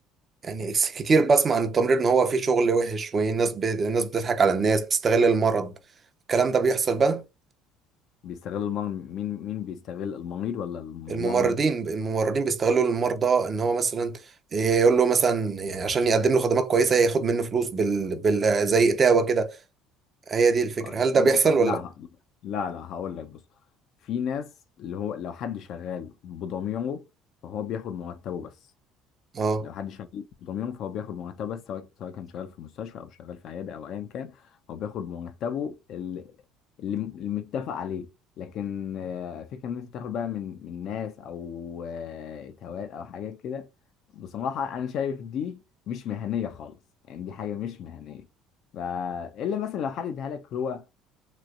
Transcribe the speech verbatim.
يعني كتير بسمع عن التمريض ان هو فيه شغل وحش، والناس ب... الناس بتضحك على الناس، بتستغل المرض. الكلام ده بيحصل بقى؟ بيستغل المرض؟ مين مين بيستغل المريض ولا الممرض؟ الممرضين الممرضين بيستغلوا المرضى، ان هو مثلا يقول له مثلا يعني عشان يقدم له خدمات كويسه ياخد منه فلوس بال... بال... زي اتاوه كده. هي دي الفكره، هل ده بيحصل ولا لا؟ لا لا لا، هقول لك بص. في ناس اللي هو لو حد شغال بضميره فهو بياخد مرتبه بس. اه. لو حد شغال بضميره فهو بياخد مرتبه بس، سواء سواء كان شغال في مستشفى او شغال في عياده او ايا كان. هو بياخد مرتبه اللي اللي اللي متفق عليه. لكن آه، فكره ان انت تاخد بقى من من ناس او آه، اتوات او حاجات كده، بصراحه انا شايف دي مش مهنيه خالص. يعني دي حاجه مش مهنيه. فالا مثلا لو حد اديها لك هو